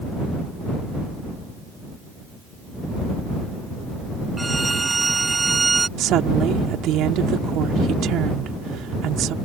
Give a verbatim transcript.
Suddenly, at the end of the court, he turned and saw